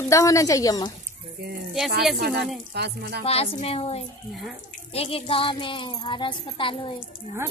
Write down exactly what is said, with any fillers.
सीधा होना चाहिए अम्मा, ऐसी ऐसी होने पास में हो, एक एक गाँव में हर अस्पताल हो।